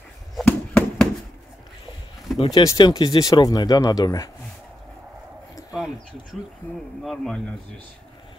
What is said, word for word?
Ну, у тебя стенки здесь ровные, да, на доме? Там чуть-чуть, ну, нормально здесь.